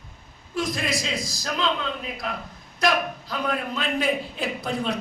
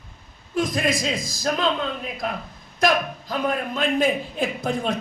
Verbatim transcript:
दूसरे से क्षमा मांगने का, तब हमारे मन में एक परिवर्तन